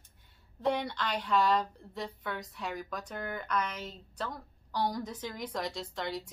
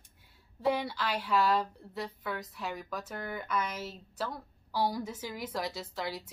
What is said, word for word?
Then I have the first Harry Potter. I don't own the series, so I just started to